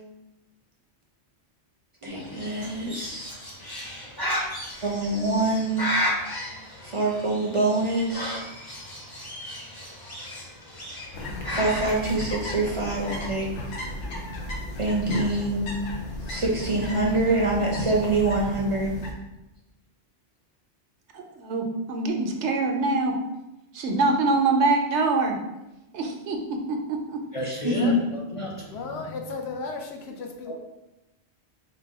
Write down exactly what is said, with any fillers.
Going one, Farkle bonus, five five two six three five, will take banking sixteen hundred, and I'm at seventy-one hundred. Oh, I'm getting scared now. She's knocking on my back door. Yes, she is. Well, it's either that or she could just be